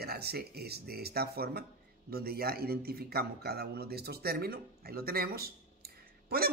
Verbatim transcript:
es de esta forma, donde ya identificamos cada uno de estos términos. Ahí lo tenemos.